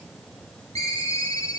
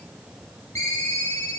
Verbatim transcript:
(no speech)